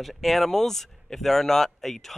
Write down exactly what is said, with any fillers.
Animals, if there are not a ton